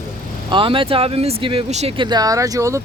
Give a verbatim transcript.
Ahmet abimiz gibi bu şekilde aracı olup